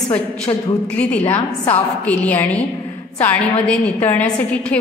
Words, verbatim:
स्वच्छ धुतली, तिला साफ केली आणि चाळणीमध्ये नितळण्यासाठी ठेवली.